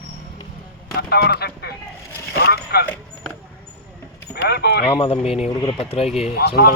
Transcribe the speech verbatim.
கட்டவர set பொருட்கள் ஆமாம் தம்பி, நீ கொடுக்குற பத்து ரூபாய்க்கு சுண்டல்